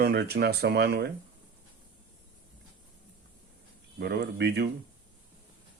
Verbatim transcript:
રચના સમાન હોય, બરોબર. બીજું